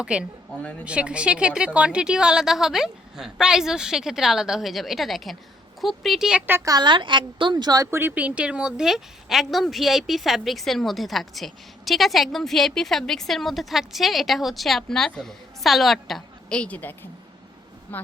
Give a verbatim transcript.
Token সেক্ষেত্রে কোয়ান্টিটিও আলাদা হবে, প্রাইসও সেক্ষেত্রে আলাদা হয়ে যাবে। এটা দেখেন খুব প্রিটি একটা কালার, একদম জয়পুরি প্রিন্টের মধ্যে, একদম ভিআইপি ফ্যাব্রিক্সের মধ্যে থাকছে, ঠিক আছে, একদম ভিআইপি ফ্যাব্রিক্সের মধ্যে থাকছে। এটা হচ্ছে আপনার সালোয়ারটা, এই যে দেখেন